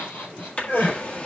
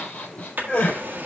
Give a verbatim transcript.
(no speech)